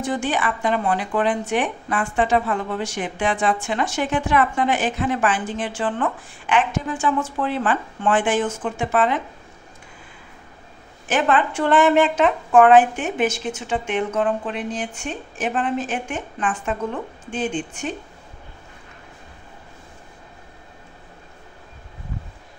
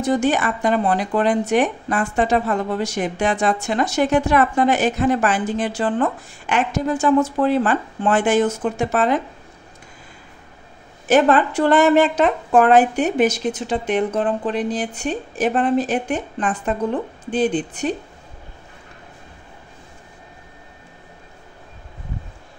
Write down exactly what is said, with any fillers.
যদি আপনারা মনে করেন যে নাস্তাটা ভালোভাবে শেপ দেওয়া যাচ্ছে না, সেক্ষেত্রে আপনারা এখানে বাইন্ডিংয়ের জন্য এক টেবিল চামচ পরিমাণ ময়দা ইউজ করতে পারেন। এবার চুলায় আমি একটা কড়াইতে বেশ কিছুটা তেল গরম করে নিয়েছি। এবার আমি এতে নাস্তাগুলো দিয়ে দিচ্ছি।